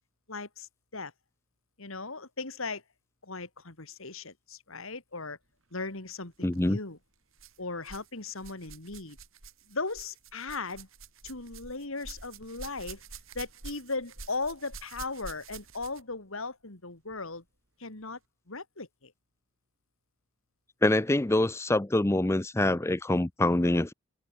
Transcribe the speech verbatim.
life's depth. You know, things like quiet conversations, right? Or learning something Mm-hmm. new, or helping someone in need. Those add to layers of life that even all the power and all the wealth in the world cannot replicate. And I think those subtle moments have a compounding effect.